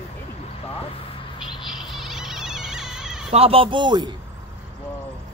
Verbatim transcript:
Idiot, Bob. Baba Booey.